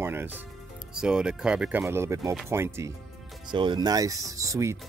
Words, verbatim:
corners, so the curve become a little bit more pointy. So a nice, sweet